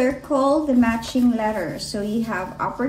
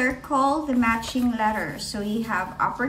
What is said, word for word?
circle the matching letters. So you have upper